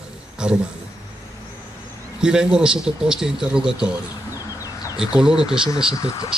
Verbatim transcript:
a Romano. Qui vengono sottoposti a interrogatori e coloro che sono